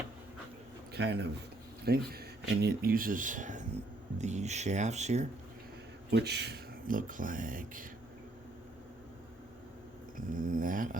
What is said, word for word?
kind of thing, and it uses these shafts here, which look like that.